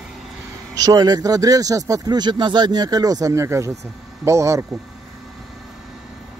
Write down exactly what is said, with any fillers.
Что, электродрель сейчас подключит на задние колеса, мне кажется, болгарку.